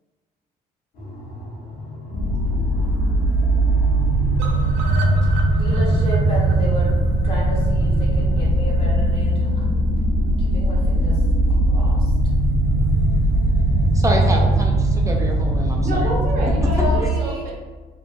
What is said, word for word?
Dealership, and they were trying to see if they can get me a better rate. I'm keeping my fingers crossed. Sorry, Kat, I kind of just took over your whole room, I'm No, sorry. that's all right. You know,